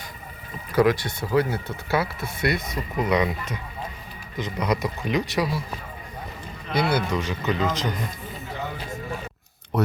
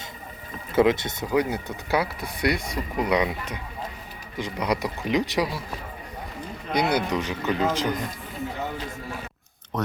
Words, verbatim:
Коротше, сьогодні тут кактуси і сукуленти. Дуже багато колючого і не дуже колючого.